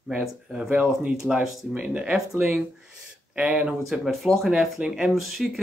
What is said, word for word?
met uh, wel of niet livestreamen in de Efteling. En hoe het zit met vloggen in de Efteling en muziek